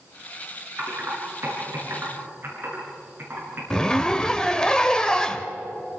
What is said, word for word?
(no speech)